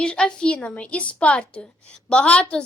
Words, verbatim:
між Афінами і Спартою. Багато